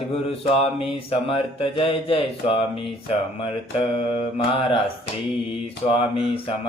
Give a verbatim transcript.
Guru Swami Samarth, Jai Jai Swami Samarth Maharaj Shri Swami Samarth.